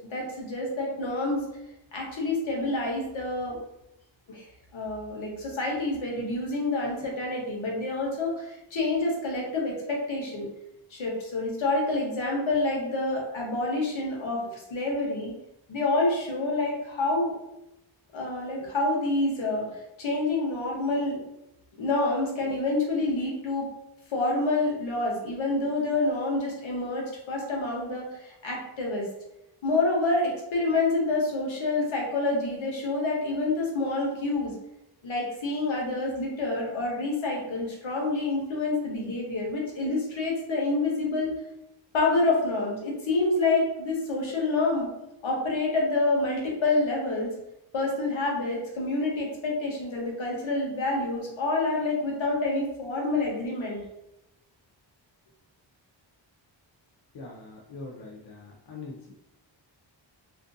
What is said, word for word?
that suggests that norms actually stabilize the uh, like societies by reducing the uncertainty, but they also change as collective expectation shift. So historical example like the abolition of slavery, they all show like how uh, like how these uh, changing normal norms can eventually lead to formal laws, even though the norm just emerged first among the activists. Moreover, experiments in the social psychology, they show that even the small cues like seeing others litter or recycle strongly influence the behavior, which illustrates the invisible power of norms. It seems like this social norm operate at the multiple levels. Personal habits, community expectations, and the cultural values all are like without any formal agreement. Yeah, you're right, uh, and it's